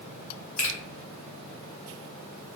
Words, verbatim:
(no speech)